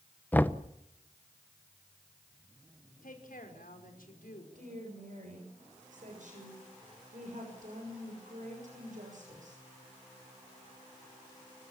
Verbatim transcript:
Take care now that you do. Dear Mary, said she, we have done you great injustice.